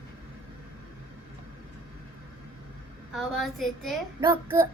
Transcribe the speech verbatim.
合わせてろく。